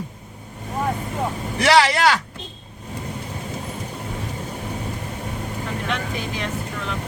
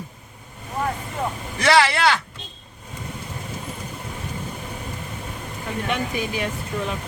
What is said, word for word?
Yeah, yeah. And the Dante there scroll up.